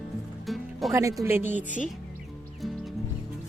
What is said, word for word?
ওখানে তুলে দিয়েছি।